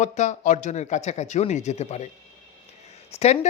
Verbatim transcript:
অর্জনের কাছাকাছিও নিয়ে যেতে পারে। স্ট্যান্ডার্ড